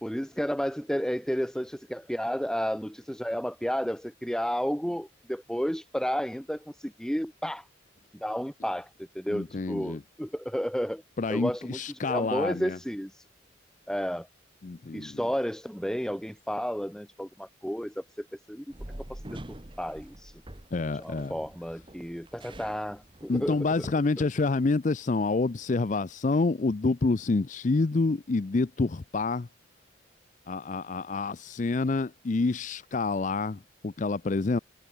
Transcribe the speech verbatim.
Por isso que era mais inter- é interessante assim, que a piada, a notícia já é uma piada, é você criar algo depois para ainda conseguir pá, dar um impacto, entendeu? Tipo, Entendi. Pra eu gosto muito de é um bom escalar, né? exercício. É, Entendi. histórias também, alguém fala, né, tipo alguma coisa, você pensa, "Ih, como é que eu posso deturpar isso É, de uma é. forma que tá, tá, tá. Então, basicamente, as ferramentas são a observação, o duplo sentido e deturpar a, a, a, a cena e escalar o que ela apresenta.